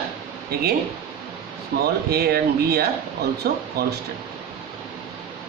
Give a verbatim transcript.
Again, small a and b are also constant.